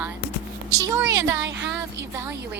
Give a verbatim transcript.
Chiori and I have evaluated